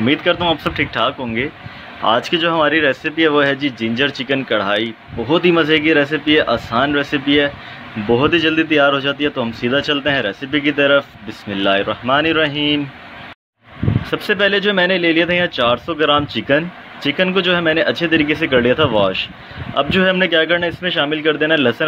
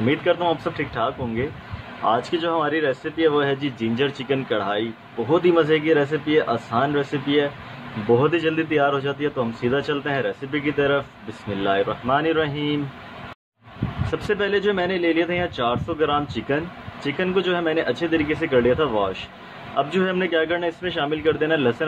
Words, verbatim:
उम्मीद करता हूँ आप सब ठीक ठाक होंगे। आज की जो हमारी रेसिपी है वो है जी जिंजर चिकन कढ़ाई। बहुत ही मज़े की रेसिपी है, आसान रेसिपी है, बहुत ही जल्दी तैयार हो जाती है। तो हम सीधा चलते हैं रेसिपी की तरफ। बिस्मिल्लाहिर्रहमानिर्रहीम। सबसे पहले जो मैंने ले लिया था यहाँ चार सौ ग्राम चिकन। चिकन को जो है मैंने अच्छे तरीके से कर लिया था वॉश। अब जो है हमने क्या करना है, इसमें शामिल कर देना है लहसुन